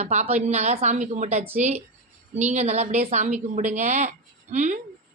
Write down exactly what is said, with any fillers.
பாப்பா இன்னும் நல்லா சாமி கும்பிட்டாச்சு. நீங்கள் நல்லபடியாக சாமி கும்பிடுங்க. ம்